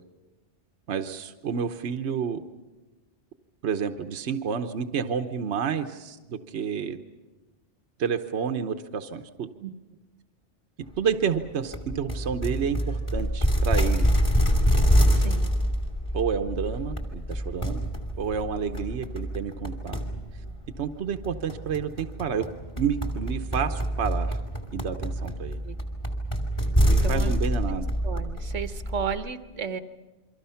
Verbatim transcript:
Mas o meu filho, por exemplo, de cinco anos, me interrompe mais do que telefone e notificações, tudo. E toda a interrupta interrupção dele é importante pra ele. Sim. Ou é um drama, ele tá chorando, ou é uma alegria que ele quer me contar. Então tudo é importante pra ele, eu tenho que parar, eu me me faço parar e dar atenção pra ele. E Me então faz um bem você danado. escolhe você escolhe, eh